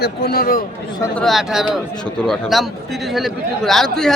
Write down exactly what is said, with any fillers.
পনেরো সতেরো আঠারো সতেরো আঠারো দাম তিরিশ হলে বিক্রি করে আর দুই